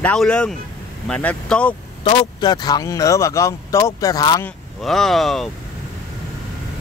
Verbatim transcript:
đau lưng mà nó tốt tốt cho thận nữa bà con, tốt cho thận. Wow.